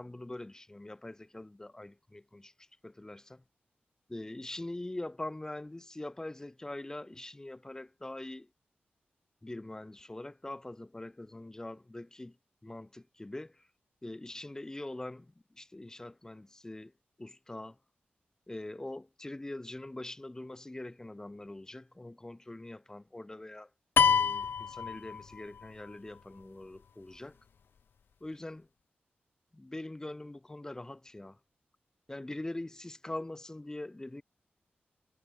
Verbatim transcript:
Ben bunu böyle düşünüyorum. Yapay zekada da aynı konuyu konuşmuştuk hatırlarsan. E, işini iyi yapan mühendis yapay zekayla işini yaparak daha iyi bir mühendis olarak daha fazla para kazanacağındaki mantık gibi e, işinde iyi olan işte inşaat mühendisi, usta, e, o üç D yazıcının başında durması gereken adamlar olacak. Onun kontrolünü yapan, orada veya e, insan eli değmesi gereken yerleri yapan olacak. O yüzden benim gönlüm bu konuda rahat ya. Yani birileri işsiz kalmasın diye dedik.